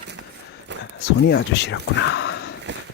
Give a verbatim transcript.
손이 아주 시렵구나.